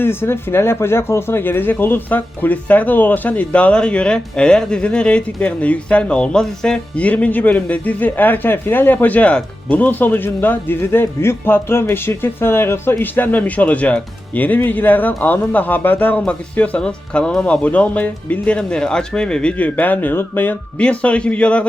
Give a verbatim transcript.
dizisinin final yapacağı konusuna gelecek olursak, kulislerde dolaşan iddialara göre eğer dizinin reytinglerinde yükselme olmaz ise yirminci bölümde dizi erken final yapacak. Bunun sonucunda dizide büyük patron ve şirket senaryosu işlenmemiş olacak. Yeni bilgilerden anında haberdar olmak istiyorsanız kanalıma abone olmayı, bildirimleri açmayı ve videoyu beğenmeyi unutmayın. Bir sonraki videolarda